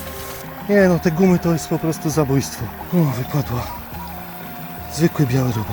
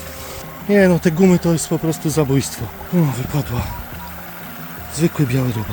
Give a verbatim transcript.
Nie no, te gumy to jest po prostu zabójstwo. O, wypadła. Zwykły biały robak.